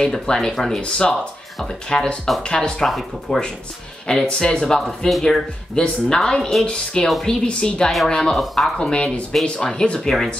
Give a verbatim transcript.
the planet from the assault of, a catas of catastrophic proportions. And it says about the figure, this nine inch scale P V C diorama of Aquaman is based on his appearance